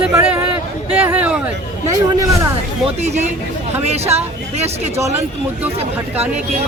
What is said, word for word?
बड़े हैं, ये है वो है, नहीं होने वाला है। मोदी जी हमेशा देश के ज्वलंत मुद्दों से भटकाने के